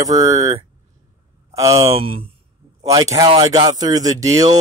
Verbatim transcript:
Ever, um, like how I got through the deal.